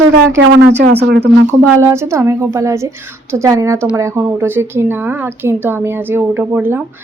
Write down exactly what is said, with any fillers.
তোরা কেমন আছো? আশা করি তোমরা খুব ভালো আছো। তো আমি খুব ভালো আছি। তো জানি না তোমরা এখন উঠেছো কি না, কিন্তু আমি আজকে উঠে পড়লাম।